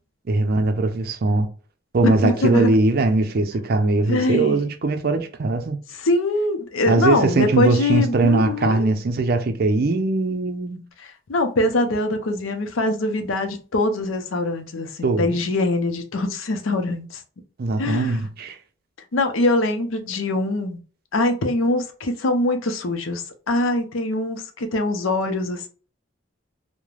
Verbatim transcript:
Vergonha da profissão. Pô, mas aquilo ali, velho, me fez ficar meio receoso de comer fora de casa. Sim, eh, Às vezes você não, sente um depois gostinho de. estranho numa carne assim, você já fica aí. Não, o pesadelo da cozinha me faz duvidar de todos os restaurantes, assim, da Todos. higiene de todos os restaurantes. Exatamente. Não, e eu lembro de um. Ai, tem uns que são muito sujos. Ai, tem uns que tem uns olhos assim.